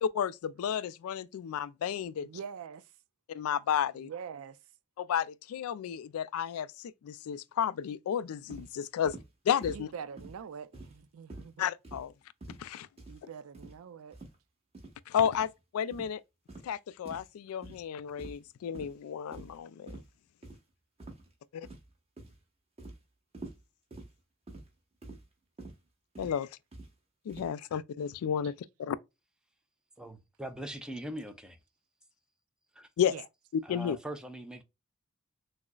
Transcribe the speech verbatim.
It works. The blood is running through my vein that yes. in my body. Yes. Nobody tell me that I have sicknesses, poverty, or diseases, because that is you not, better know it. Not at all. You better know it. Oh, I wait a minute. Tactical, I see your hand raised. Give me one moment. Hello. You have something that you wanted to say? Oh, God bless you. Can you hear me okay? Yes, we can uh, hear. First, let me make